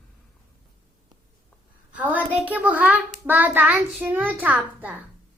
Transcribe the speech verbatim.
Havadaki buhar bardağın içine çarptı.